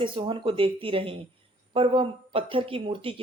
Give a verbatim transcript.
से सोहन को देखती रहीं, पर वह पत्थर की मूर्ति की